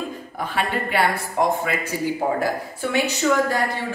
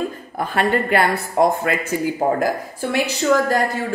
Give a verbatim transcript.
one hundred grams of red chili powder. So make sure that you